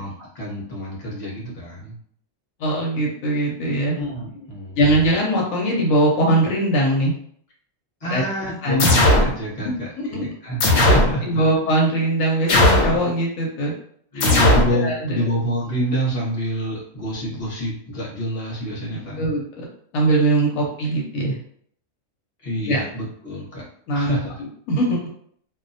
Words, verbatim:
memanfaatkan teman kerja gitu kan. Oh gitu gitu ya. Mhm. Jangan-jangan motongnya di bawah pohon rindang nih? Ah, Gratisan. tentu saja Kakak ini kan. Di bawah pohon rindang biasanya cowok gitu tuh. Iya, di bawah di Aduh. bawah pohon rindang sambil gosip-gosip nggak jelas biasanya kan. Betul betul, sambil minum kopi gitu ya? Iya, Nggak? betul Kak. Mantap.